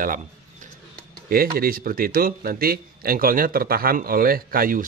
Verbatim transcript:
dalam. Oke, jadi seperti itu. Nanti engkolnya tertahan oleh kayu